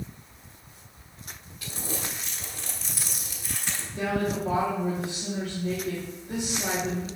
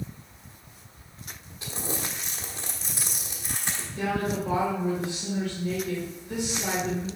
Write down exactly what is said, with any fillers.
Down at the bottom where the sinner's naked, this side, the